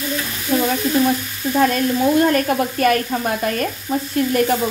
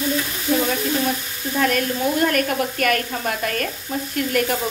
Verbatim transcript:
हे बघा किती मस्त झाले, मऊ झाले का बघते आई. थांबा आता हे मस्त शिजले का बघ.